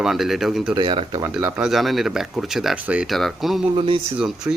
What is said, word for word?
Bundle, এটাও কিন্তু rare একটা বান্ডেল। আপনারা জানেন এটা ব্যাক করছে, দ্যাটস ওয়াই এটার আর কোনো মূল্য নেই। Season three